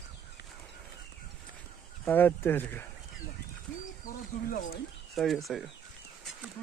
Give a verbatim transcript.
सही है सही है